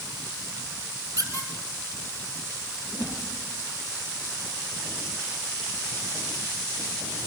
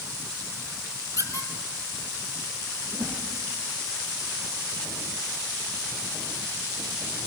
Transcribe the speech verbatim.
(no speech)